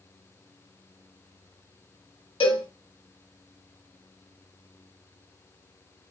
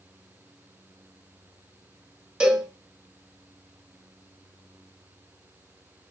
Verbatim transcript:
(no speech)